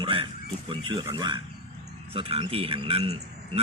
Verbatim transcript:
แรกทุกคนเชื่อกันว่าสถานที่แห่งนั้น